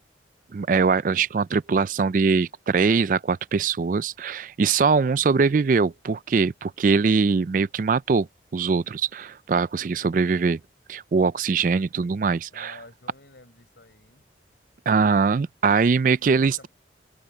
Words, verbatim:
É, eu a- acho que uma tripulação de três a quatro pessoas e só um sobreviveu. Por quê? Porque ele meio que matou os outros para conseguir sobreviver, o oxigênio e tudo mais. Ah, isso eu nem lembro disso aí, hein? Ah, aí meio que eles, Então.